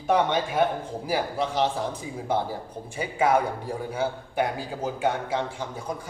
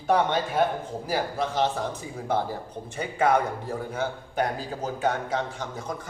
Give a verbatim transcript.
กีตาร์ไม้แท้ของผมเนี่ยราคา สามถึงสี่ หมื่นบาทเนี่ยผมใช้กาวอย่างเดียวเลยนะฮะแต่มีกระบวนการการทำเนี่ยค่อนข้าง